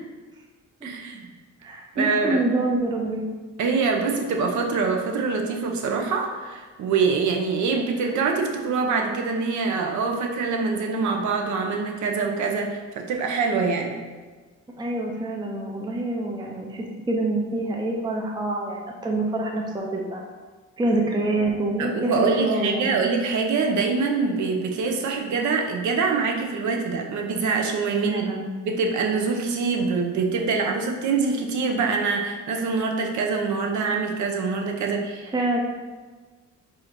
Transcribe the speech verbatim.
بس ف- الموضوع جربيه. هي بص بتبقى فترة فترة لطيفة بصراحة. ويعني ايه بترجعوا تفتكروها بعد كده ان هي اه فاكرة لما نزلنا مع بعض وعملنا كذا وكذا، فبتبقى حلوة يعني. ايوه فعلا والله. يعني تحسي كده ان فيها ايه فرحة، يعني اكتر من الفرح نفسه هتبقى فيها ذكريات وفيها واقول حاجات لك حلوة والله. حاجه اقول لك حاجه دايما ب- بتلاقي الصاحب جدع الجدع معاكي في الوقت ده، ما بيزهقش وما يمل. فعلا. بتبقى النزول كتير، بتبدا العروسه بتنزل كتير بقى، انا نازله النهارده لكذا والنهارده هعمل كذا والنهارده كذا. فعلا.